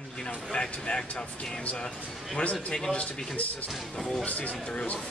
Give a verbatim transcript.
You know, back-to-back tough games. Uh, what has it taken just to be consistent the whole season through?